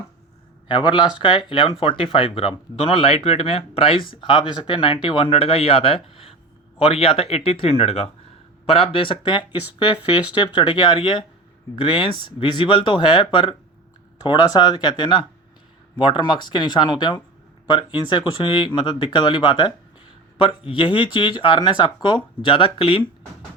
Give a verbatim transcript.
Everlast का है eleven forty five gram, दोनों लाइट वेट में। प्राइस आप दे सकते हैं नाइन्टी वन हंड्रेड का ये आता है और ये आता है एट्टी थ्री हंड्रेड का। पर आप दे सकते हैं इस पर फेस टेप चढ़ के आ रही है, ग्रेन्स विजिबल तो है पर थोड़ा सा कहते हैं ना वाटर मार्क्स के निशान होते हैं, पर इनसे कुछ नहीं मतलब दिक्कत वाली बात है। पर यही चीज़ आरनेस आपको ज़्यादा क्लीन